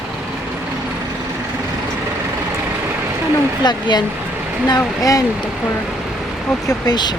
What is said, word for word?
Anong flag yan? Now end for occupation.